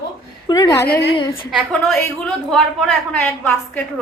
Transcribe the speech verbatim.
পুরো ঢালা হয়ে গেছে। এখনো এইগুলো ধোয়ার পরে এখনো এক বাস্কেট